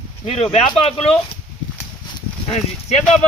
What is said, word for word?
మీరు వ్యాపారులు సీతాఫలం